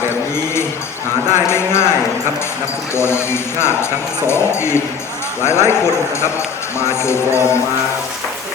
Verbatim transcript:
แบบนี้หาได้ไม่ง่ายนะครับนักฟุตบอลทีมชาติทั้งสองทีมหลายๆคนนะครับมาโชว์ฟอร์มมา